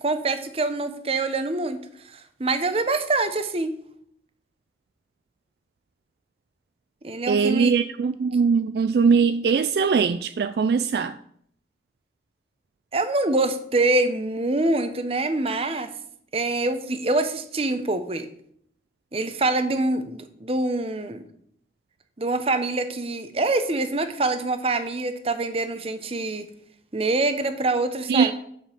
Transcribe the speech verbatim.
confesso que eu não fiquei olhando muito. Mas eu vi bastante, assim. Ele é um filme. Ele é um, um filme excelente para começar. Eu não gostei muito, né? Mas é, eu, vi- eu assisti um pouco ele. Ele fala de um, de um, de uma família que. É esse mesmo, né? Que fala de uma família que tá vendendo gente negra para outras famílias.